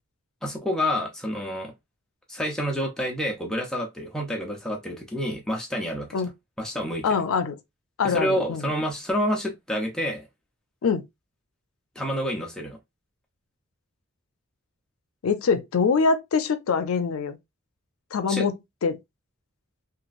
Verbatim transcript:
あそこが、その、最初の状態でこうぶら下がってる、本体がぶら下がってる時に真下にあるわけじゃん。うん。真下を向いてる。あ、ある。あで、るそあれる。をうそのん。まま、そのままシュッて上げて、うん。玉の上に乗せるの。え、それどうやってシュッと上げんのよ。玉シュッ、持って。